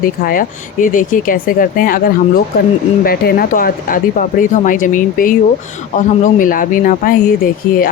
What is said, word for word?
दिखाया। ये देखिए कैसे करते हैं। अगर हम लोग कर बैठे ना तो आधी पापड़ी तो हमारी ज़मीन पे ही हो और हम लोग मिला भी ना पाएँ। ये देखिए